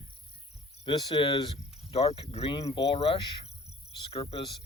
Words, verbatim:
This is dark green bulrush, Scirpus